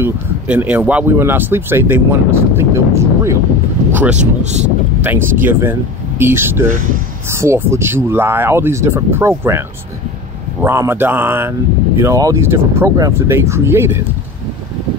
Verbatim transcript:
And, and while we were in our sleep state, they wanted us to think that it was real. Christmas, Thanksgiving, Easter, fourth of July, all these different programs. Ramadan, you know, all these different programs that they created.